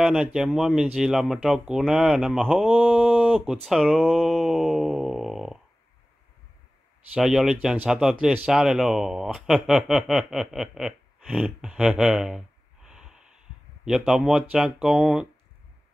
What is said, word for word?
này chỉ muốn mình chỉ làm một trâu cũ nữa nằm mà hố cũ sâu luôn sao giờ lại chẳng sao tao lấy xa rồi lo giờ tao mua trang con